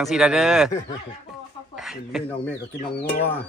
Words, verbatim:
สิได้เด้อกินน้องเมฆก็กินน้องงัว